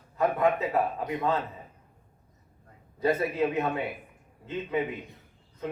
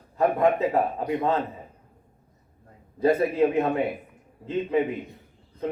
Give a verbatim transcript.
हर भारतीय का अभिमान है। जैसे कि अभी हमें गीत में भी